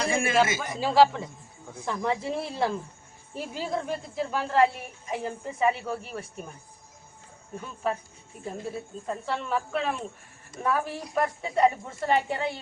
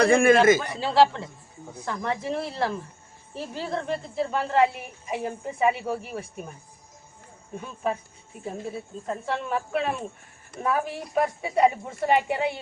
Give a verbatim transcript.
ನೀವು ಗಪ್ಪನೆ ಸಮಾಜನೂ ಇಲ್ಲಮ್ಮ. ಈ ಬೀಗರು ಬೇಕಿದ್ದರು ಬಂದ್ರೆ ಅಲ್ಲಿ ಎಂ ಪಿ ಶಾಲೆಗೆ ಹೋಗಿ ವಸ್ತಿ ಮಾಡಿ. ನಮ್ಮ ಪರಿಸ್ಥಿತಿ ಗಂಭೀರ. ಸಣ್ಣ ಸಣ್ಣ ಮಕ್ಕಳು ನಮ್ಗೆ ನಾವು ಈ ಪರಿಸ್ಥಿತಿ ಅಲ್ಲಿ ಗುಡಿಸಲು ಹಾಕ್ಯಾರ.